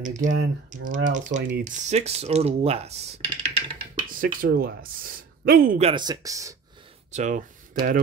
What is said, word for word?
And again, morale, so I need six or less. Six or less. Oh, got a six. So that